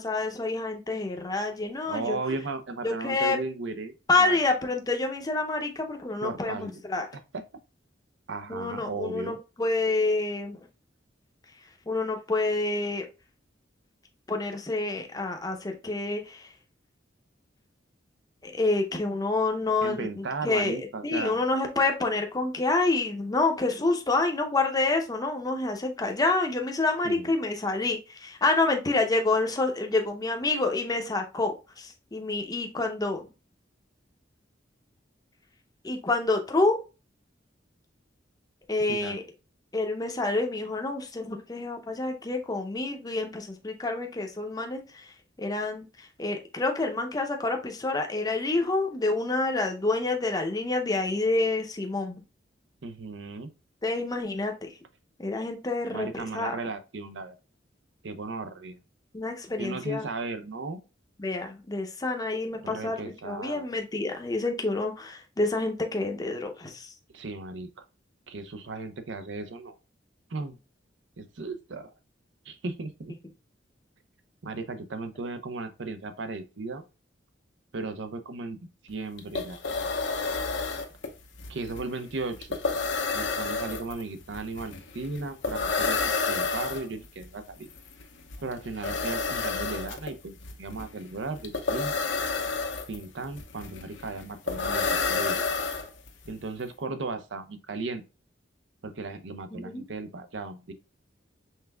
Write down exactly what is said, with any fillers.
sabes, soy agente de raye, no, yo, Obvio, para yo matar un quedé tergüire. pálida, pero entonces yo me hice la marica porque uno no puede Normal. mostrar, uno Ajá, no, uno obvio. no puede, uno no puede ponerse a, a hacer que, eh, que uno no, Inventar, que marica, o sí, sea, uno no se puede poner con que, ay, no, qué susto, ay, no guarde eso, no, uno se hace callado, y yo me hice la marica sí. y me salí. Ah, no, mentira, llegó el so- llegó mi amigo y me sacó. Y mi, y cuando, y cuando True, Sí, ya. eh, él me salió y me dijo, no, usted por qué se va para allá, qué conmigo, y empezó a explicarme que esos manes eran, eh, creo que el man que había sacado la pistola era el hijo de una de las dueñas de las líneas de ahí de Simón. Ujú. Entonces imagínate, era gente re Marica, mala pesada, relación, la verdad. Qué gonorrea. una Y uno sin experiencia, saber, ¿no? vea, de sana ahí me Re pasa yo bien pesado. metida. Dicen que uno de esa gente que vende drogas. Sí, marica. Que susto hay gente que hace eso, ¿no? No. Qué susto. Marica, yo también tuve como una experiencia parecida, pero eso fue como en diciembre ya. Que eso fue el veintiocho. Entonces salí como amiguita de Animalina, por acá por el barrio, yo ni quería salir. Pero al final fui a comprar de lana y pues íbamos a celebrar, pues sí, pintan, cuando marica había matado a una. Entonces Córdoba estaba muy caliente, porque la, lo mató la Ujú. gente del Vallado, ¿sí?